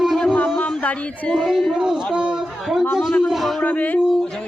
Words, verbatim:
মাম্মাম দাঁড়িয়েছে, মাম্মাম এখন দৌড়াবে।